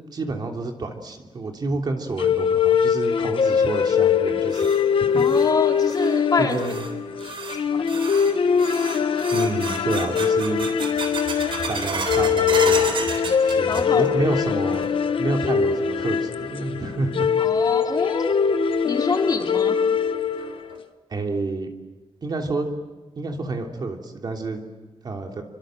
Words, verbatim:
基本上都是短期的，我几乎跟所有人都很好，就是孔子说的相约，就是哦，就是坏人。嗯，对啊，就是大家大家都没有什么，没有太有什么特质的人。哦，你说你吗？哎，应该说应该说很有特质，但是呃的。